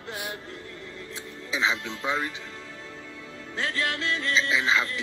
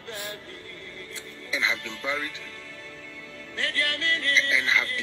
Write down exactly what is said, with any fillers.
and have been buried and have